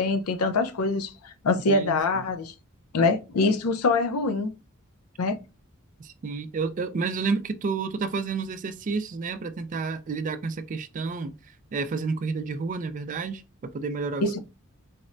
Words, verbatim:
tem, tem tantas coisas, Sim, sim. ansiedades, né? E isso só é ruim, né? Sim, eu, eu- mas eu lembro que tu, tu tá fazendo uns exercícios, né, para tentar lidar com essa questão, é, fazendo corrida de rua, não é verdade? Para poder melhorar. Isso,